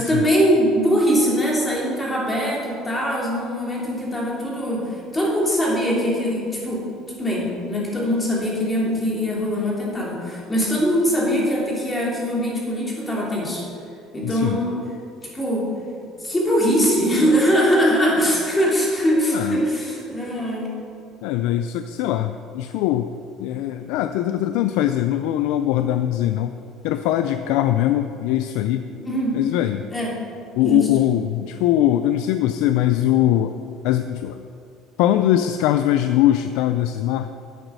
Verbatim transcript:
Também burrice, né? Sair no carro aberto e tal, num momento em que tava tudo... Todo mundo sabia que, que tipo, tudo bem, não é que todo mundo sabia que ia, que ia rolar um atentado, mas todo mundo sabia que, ia, que, ia, que o ambiente político tava tenso. Então, sim, tipo, que burrice! É, velho, só que, sei lá, tipo... É, ah, tanto faz, não vou, não vou abordar muito dizer não. Quero falar de carro mesmo, e é isso aí. Uhum. Mas, velho, é, o, o, tipo, eu não sei você, mas o... As, tipo, falando desses carros mais de luxo e tal, desses marcas,